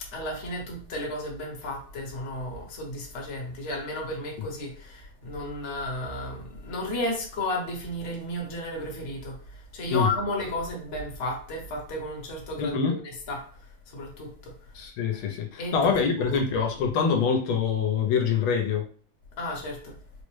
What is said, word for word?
alla fine tutte le cose ben fatte sono soddisfacenti, cioè almeno per me è così. Non, non riesco a definire il mio genere preferito, cioè io Mm. amo le cose ben fatte, fatte con un certo grado di Mhm. onestà, soprattutto. Sì, sì, sì. E No, tu? vabbè, io per esempio ascoltando molto Virgin Radio, Ah, certo.